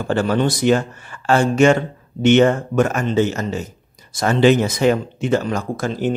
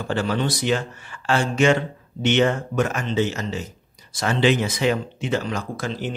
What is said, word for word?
pada manusia agar dia berandai-andai. Seandainya saya tidak melakukan ini,